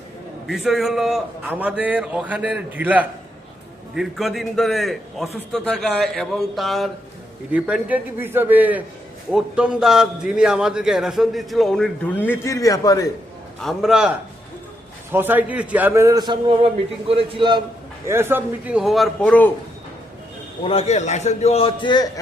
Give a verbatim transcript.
বিষয় হলো আমাদের ওখানের ডিলার দীর্ঘদিন ধরে অসুস্থ থাকায় এবং তার রিপ্রেজেন্টেটিভ হিসাবে উত্তম দাস যিনি আমাদেরকে রেশন দিচ্ছিল উনি দুর্নীতির ব্যাপারে আমরা সোসাইটির চেয়ারম্যানের সামনে আমরা মিটিং করেছিলাম। এসব মিটিং হওয়ার পরও ওনাকে লাইসেন্স দেওয়া হচ্ছে।